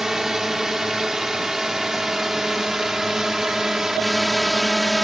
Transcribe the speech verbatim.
(no speech)